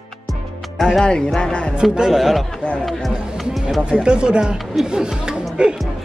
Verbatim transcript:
ได้ได้อย่างนี้ได้ได้ฟิลเตอร์ได้แล้วได้แล้วไม่ต้องขยับฟิลเตอร์โซดา